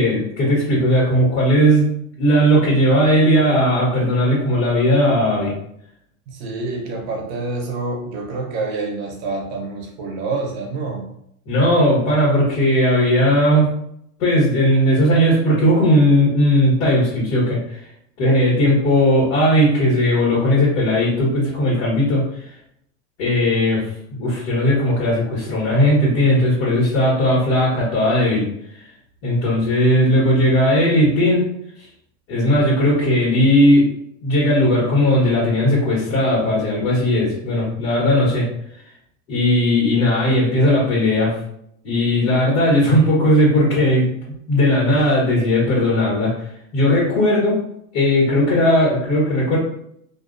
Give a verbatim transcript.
¿Qué te explico? O sea, como cuál es la- lo que lleva a él y a, a perdonarle como la vida a Abby. Sí, y que aparte de eso, yo creo que había y no estaba tan musculosa, ¿no? No, para, porque había, pues, en esos años, porque hubo como un, un time skip, ¿sí o qué? Entonces, en el tiempo, Abby, que se voló con ese peladito, pues, como el calvito, eh, uf, yo no sé, como que la secuestró una gente, tiene, entonces por eso estaba toda flaca, toda débil. Entonces, luego llega él y Tin. Es más, yo creo que Ellie llega al lugar como donde la tenían secuestrada, parce, algo así es. Bueno, la verdad no sé. Y, y nada, y empieza la pelea. Y la verdad yo tampoco sé por qué de la nada decide perdonarla. Yo recuerdo, eh, creo que era, creo que recuerdo